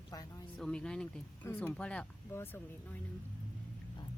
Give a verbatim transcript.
ปลายน้อยสมอีกน้อยนึงติสมพอแล้วบ่สมอีกน้อยนึง